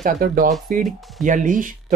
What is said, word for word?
या तो dog feed या लीश।